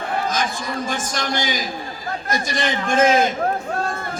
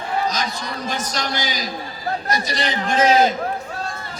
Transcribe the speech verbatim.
आठ सौ वर्षों में इतने बड़े